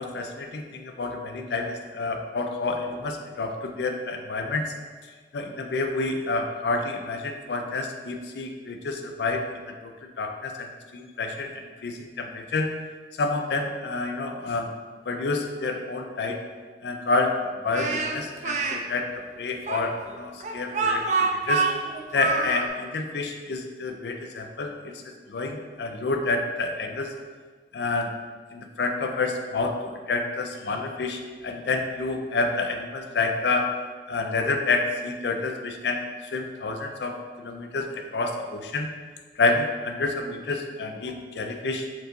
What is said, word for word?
most fascinating thing about the marine life is uh, about how animals adapt to their environments. You know, in a way we uh, hardly imagine. For instance, deep sea creatures survive in the total darkness and extreme pressure and freezing temperature. Some of them, uh, you know, um, produce their own diet uh, called bioluminescence to attract the prey or you know scare predators. The uh, angelfish is a great example. It's a glowing uh, lure that uh, dangles uh, in the front of its mouth to attract the smaller fish, and then you have the animals like the uh, leatherback sea turtles, which can swim thousands of kilometers across the ocean, driving hundreds of meters uh, deep jellyfish